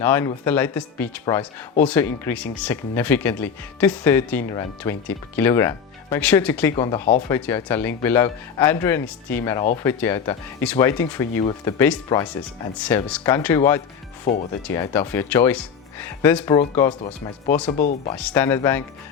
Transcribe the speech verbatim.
nine with the latest peach price also increasing significantly to thirteen rand twenty per kilogram. Make sure to click on the Halfway Toyota link below. Andrew and his team at Halfway Toyota is waiting for you with the best prices and service countrywide for the Toyota of your choice. This broadcast was made possible by Standard Bank,